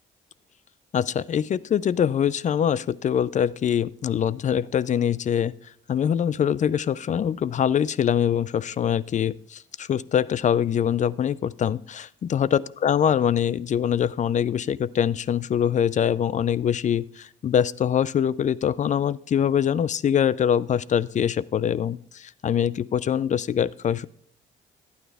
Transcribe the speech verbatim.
আচ্ছা, এক্ষেত্রে যেটা হয়েছে আমার সত্যি বলতে আরকি লজ্জার একটা জিনিস যে আমি হলাম ছোট থেকে সবসময় একটু ভালোই ছিলাম এবং সবসময় আরকি সুস্থ একটা স্বাভাবিক জীবনযাপনই করতাম। কিন্তু হঠাৎ করে আমার মানে জীবনে যখন অনেক বেশি একটা টেনশন শুরু হয়ে যায় এবং অনেক বেশি ব্যস্ত হওয়া শুরু করি, তখন আমার কিভাবে যেন সিগারেটের অভ্যাসটা আরকি এসে পড়ে এবং আমি আরকি প্রচণ্ড সিগারেট খাওয়া শু